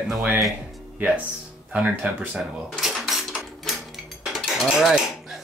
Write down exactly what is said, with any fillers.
in the way, yes, one hundred ten percent will. All right.